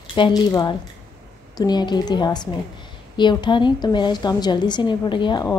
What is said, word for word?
पहली बार दुनिया के इतिहास में ये उठा नहीं, तो मेरा काम जल्दी से निपट गया और